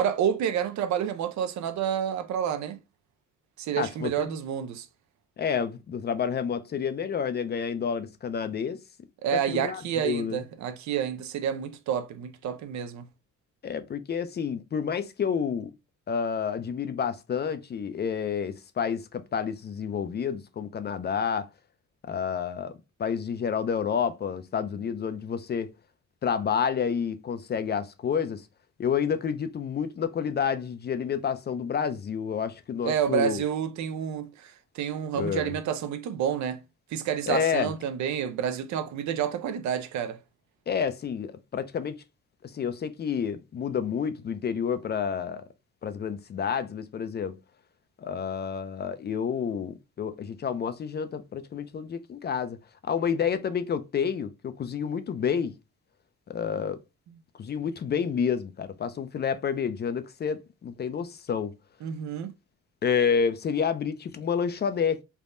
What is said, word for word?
ou pegar um trabalho remoto relacionado a, a pra lá, né? Que seria, Ah, acho se que o melhor fosse. dos mundos. É, do trabalho remoto seria melhor, né? Ganhar em dólares canadenses É, aqui no e aqui Brasil, né? ainda. Aqui ainda seria muito top, muito top mesmo. É, porque assim, por mais que eu ah, admire bastante eh, esses países capitalistas desenvolvidos, como Canadá, ah, países em geral da Europa, Estados Unidos, onde você trabalha e consegue as coisas, eu ainda acredito muito na qualidade de alimentação do Brasil. Eu acho que o É, o nosso. Brasil tem um, tem um ramo de alimentação muito bom, né? Fiscalização É, também. O Brasil tem uma comida de alta qualidade, cara. é, assim, praticamente, assim, eu sei que muda muito do interior para para as grandes cidades, mas, por exemplo, ah, eu, eu- a gente almoça e janta praticamente todo dia aqui em casa. Ah, uma ideia também que eu tenho, que eu cozinho muito bem, cozinho muito bem mesmo, cara. Eu faço um filé à parmegiana que você não tem noção. Uhum. É, seria abrir tipo uma lanchonete.